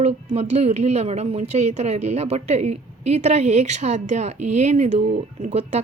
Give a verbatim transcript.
ಮೊದಲು ಇರಲಿಲ್ಲ ಮೇಡಮ್, ಮುಂಚೆ ಈ ಥರ ಇರಲಿಲ್ಲ. ಬಟ್ ಈ ಥರ ಹೇಗೆ ಸಾಧ್ಯ, ಏನಿದು ಗೊತ್ತಾಗ್ತಾ